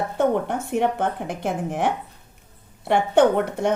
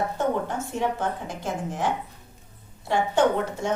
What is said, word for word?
ரத்த ஓட்டம் சிறப்பாக கிடைக்காதுங்க. ரத்த ஓட்டத்தில்